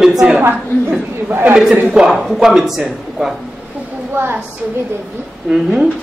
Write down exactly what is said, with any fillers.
Médecin. Un médecin pourquoi? Pourquoi médecin? Pourquoi? Pour pouvoir sauver des vies. Mm-hmm.